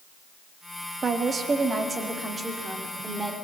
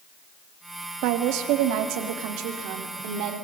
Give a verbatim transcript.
By this will the knights of the country come, and men